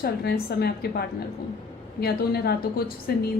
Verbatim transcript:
चल रहे हैं इस समय आपके पार्टनर को, या तो उन्हें रातों को अच्छे से नींद